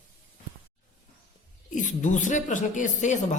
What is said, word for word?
इस दूसरे प्रश्न के शेष